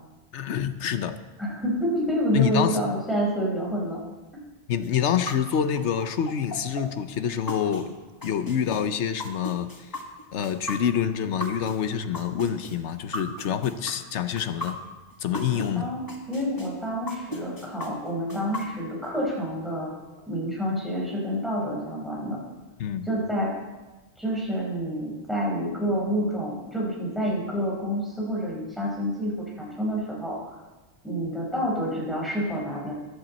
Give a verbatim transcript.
是的。这个没有那你当时，味道，现在说比较混乱。你你当时做那个数据隐私这个主题的时候，有遇到一些什么呃举例论证吗？你遇到过一些什么问题吗？就是主要会讲些什么呢？怎么应用呢？我当，因为我当时考，我们当时的课程的名称其实是跟道德相关的，就嗯在，就是你在一个物种，就你在一个公司或者一项新技术产生的时候，你的道德指标是否达标？